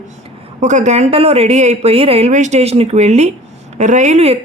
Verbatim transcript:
ఒక గంటలో రెడీ అయిపోయి రైల్వే స్టేషన్కి వెళ్ళి రైలు